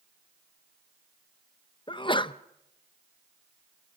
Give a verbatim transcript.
(no speech)